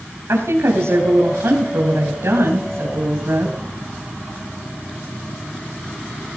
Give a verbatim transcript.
"I think I deserve a little honey for what I've done," said Elizabeth.